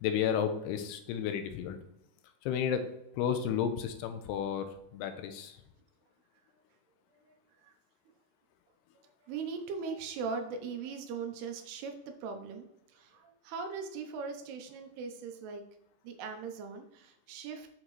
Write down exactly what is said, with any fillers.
the way out is still very difficult. So we need a closed loop system for batteries. We need to make sure the E Vs don't just shift the problem. How does deforestation in places like the Amazon shift